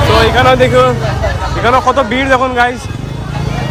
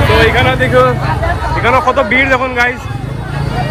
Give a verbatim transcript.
তো এখানেও দেখো, এখানেও কত ভিড় দেখুন গাইস।